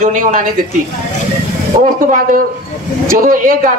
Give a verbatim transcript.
जो नहीं उन्होंने दी। उस तो बाद जो ये गल